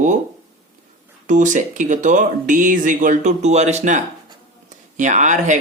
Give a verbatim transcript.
To से, ठीक है। तो d is equal to to are ना, यहाँ r है